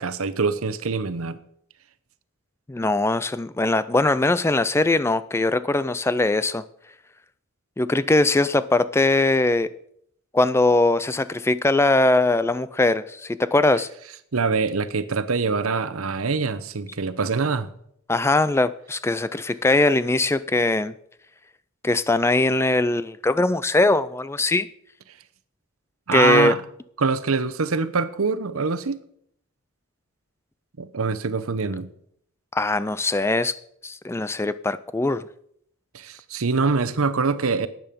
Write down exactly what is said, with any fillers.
casa y tú los tienes que eliminar. No, eso en la- bueno, al menos en la serie no, que yo recuerdo no sale eso. Yo creí que decías la parte cuando se sacrifica la, la mujer, ¿sí te acuerdas? La de la que trata de llevar a, a ella sin que le pase nada. Ajá, la pues, que se sacrifica ahí al inicio que, que están ahí en el, creo que era un museo o algo así, Ah, que con los que les gusta hacer el parkour o algo así. ¿O me estoy confundiendo? ah, no sé, es es en la serie Parkour. Sí, no, es que me acuerdo que